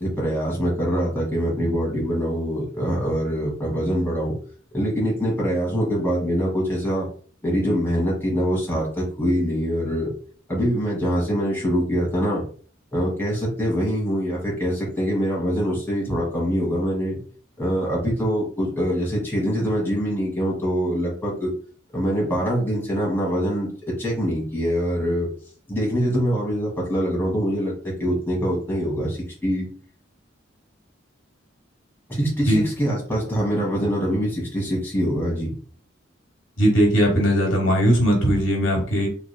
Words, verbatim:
ये प्रयास मैं कर रहा था कि मैं अपनी बॉडी बनाऊँ अ, और अपना वज़न बढ़ाऊँ। लेकिन इतने प्रयासों के बाद भी ना कुछ ऐसा मेरी जो मेहनत थी ना वो सार्थक हुई नहीं, और अभी भी मैं जहाँ से मैंने शुरू किया था ना अ, कह सकते हैं वहीं हूँ, या फिर कह सकते हैं कि मेरा वज़न उससे भी थोड़ा कम ही होगा। मैंने अ, अभी तो कुछ अ, जैसे छह दिन से तो मैं जिम ही नहीं गया हूँ, तो लगभग मैंने बारह दिन से ना अपना वज़न चेक नहीं किया है, और देखने से तो मैं और भी ज़्यादा पतला लग रहा हूँ, तो मुझे लगता है कि उतने का उतना ही होगा। साठ जी। छियासठ के आसपास था मेरा वज़न, और अभी भी छियासठ ही होगा। जी। जी, देखिए आप इतना ज़्यादा मायूस मत होइए, मैं आपकी